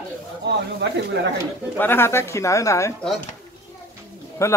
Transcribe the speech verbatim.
Pada hati kina na